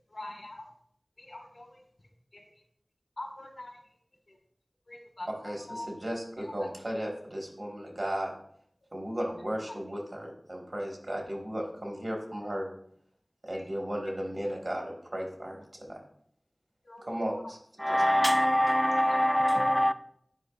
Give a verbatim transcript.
Okay, Sister Jessica gonna play that for this woman of God, and we're gonna worship with her and praise God. Then we're gonna come hear from her, and then one of the men of God will pray for her tonight. Come on, Sister Jessica.